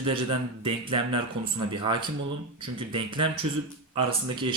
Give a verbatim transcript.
dereceden denklemler konusuna bir hakim olun. Çünkü denklem çözüp arasındaki